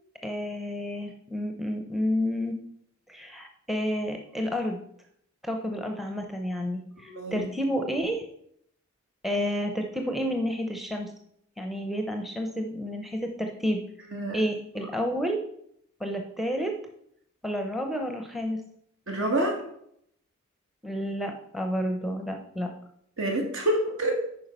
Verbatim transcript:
آآ إمم، إمم، إمم. آآ الأرض، كوكب الأرض عامةً يعني، ماشي. ترتيبه إيه آآ ترتيبه إيه من ناحية الشمس، يعني بعيد عن الشمس من حيث الترتيب، آآ إيه الأول والّا التالت والّا الرابع والّا الخامس؟ الرابع؟ لأ برضه، لأ، لأ. تالت